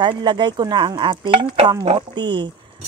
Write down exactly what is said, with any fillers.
Lagay ko na ang ating kamote.